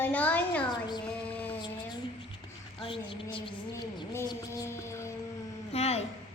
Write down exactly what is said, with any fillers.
Anneannem. Anneannem. Hayır.